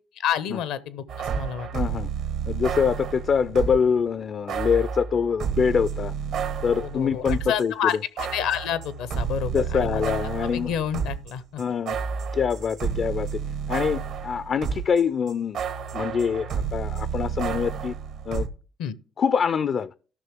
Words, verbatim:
आली हां. मला ते बुक असं मला हां, वाटतं. हां. जसं आता त्याचा डबल अ, लेयरचा तो बेड होता. तर हो, हो, तुम्ही हो. पण आणि तसं तसा केलं. मार्केटमध्ये आला तो तसा बरोबर तसा आणि मग आला नंतर मग आणि मी मग घेऊन टाकला. हां. क्या बात है! क्या बात है! आणि आ आणखी काही अं, म्हणजे आता आपण असं म्हणूयात की अ, हं. खूप आनंद झाला.